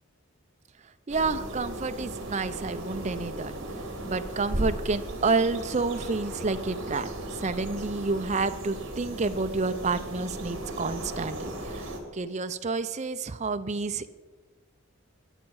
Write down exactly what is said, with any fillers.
Yeah, comfort is nice, I won't deny that. But comfort can also feels like a trap. Suddenly you have to think about your partner's needs constantly. Career choices, hobbies,